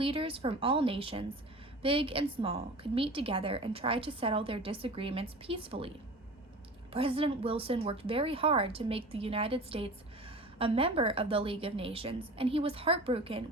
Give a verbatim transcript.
Leaders from all nations, big and small, could meet together and try to settle their disagreements peacefully. President Wilson worked very hard to make the United States a member of the League of Nations, and he was heartbroken